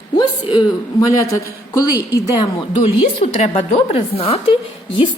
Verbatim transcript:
Ось, малята, коли йдемо до лісу, треба добре знати їсти.